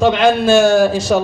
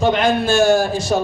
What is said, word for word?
طبعا ان شاء الله